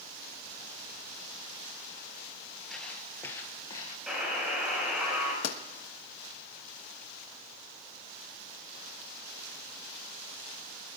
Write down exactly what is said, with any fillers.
(no speech)